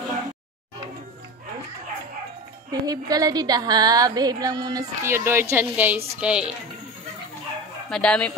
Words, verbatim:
Behave ka lang din ha. Behave lang muna si Theodore dyan guys. Kay madami pa